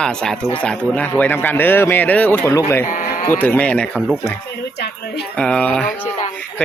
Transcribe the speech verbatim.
สาธุสาธุนะรวยนำกันเด้อแม่เด้ออุ้ยขนลุกเลยพูดถึงแม่เนี่ยขนลุกเลยไม่รู้จักเลยเออ